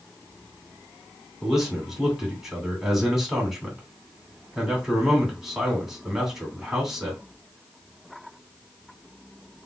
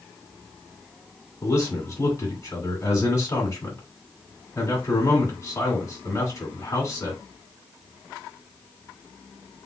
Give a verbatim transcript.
The listeners looked at each other as in astonishment, and after a moment of silence the master of the house said,